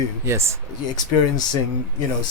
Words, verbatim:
Yes. Experiencing, you know,